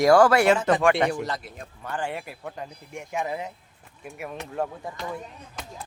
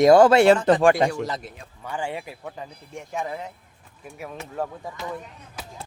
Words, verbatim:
ઓ ભાઈ એમ તો ફોટા એવું લાગે મારા એકય ફોટા નથી બે ચાર હે કેમ કે હું બ્લોગ ઉતારતો હોય